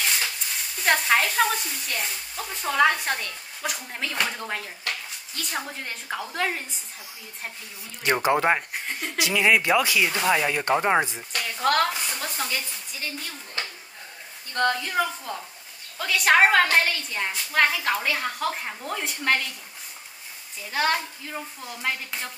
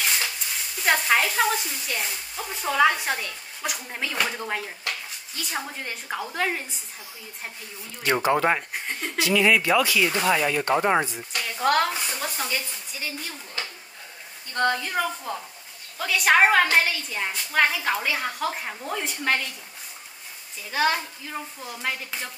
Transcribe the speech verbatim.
你不要拆穿我行不行？我不说哪个晓得？我从来没用过这个玩意儿。以前我觉得是高端人士才可以才配拥有的。又高端，今天的标题都还要有高端二字。这个是我送给自己的礼物，一个羽绒服。我给小二娃买了一件，我那天告了一下好看，我又去买了一件。这个羽绒服买的比较。